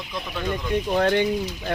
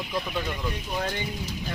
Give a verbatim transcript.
কত টাকা খরচ? Electric wiring